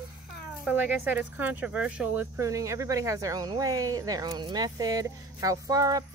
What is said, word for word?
But like I said, it's controversial with pruning. Everybody has their own way, their own method, how far up